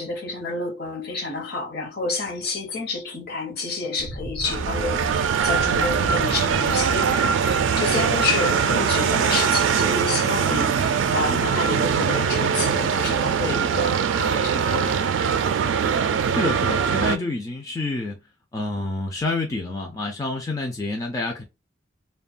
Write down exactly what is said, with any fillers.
觉得非常的乐观，非常的好。然后像一些兼职平台，你其实也是可以去帮助比较主流的一个女生的想法，这些都是我会觉得是前期一些可能啊，它的一个长期上的一个是的，是的，现在就已经是嗯十二月底了嘛，马上圣诞节，那大家肯